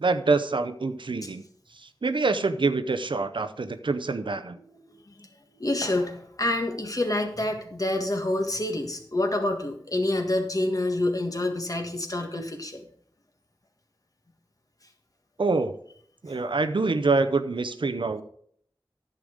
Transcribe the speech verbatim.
That does sound intriguing. Maybe I should give it a shot after the Crimson Banner. You should. And if you like that, there's a whole series. What about you? Any other genres you enjoy beside historical fiction? Oh, you know, I do enjoy a good mystery novel.